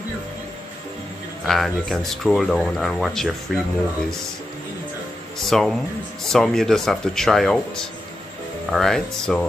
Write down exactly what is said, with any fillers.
and you can scroll down and watch your free movies. Some some you just have to try out. Alright, so